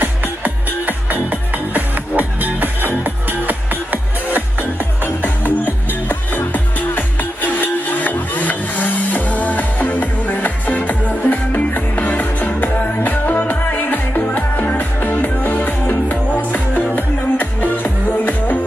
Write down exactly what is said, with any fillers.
(no speech)